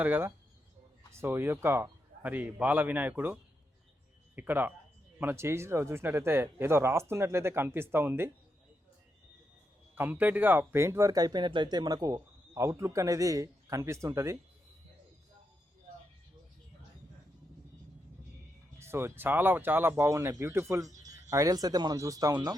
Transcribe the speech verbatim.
కదా. సో ఈ యొక్క మరి బాల వినాయకుడు ఇక్కడ మన చేయి చూసినట్టయితే ఏదో రాస్తున్నట్లయితే కనిపిస్తూ ఉంది. కంప్లీట్గా పెయింట్ వర్క్ అయిపోయినట్లయితే మనకు అవుట్లుక్ అనేది కనిపిస్తుంటుంది. సో చాలా చాలా బాగున్నాయి, బ్యూటిఫుల్ ఐడియల్స్ అయితే మనం చూస్తూ ఉన్నాం.